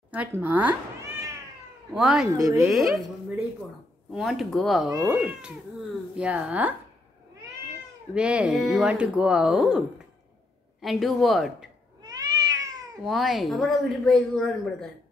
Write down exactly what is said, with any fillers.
What, Ma? What, baby? Want to go out? Yeah? Where? Yeah. You want to go out? And do what? Why?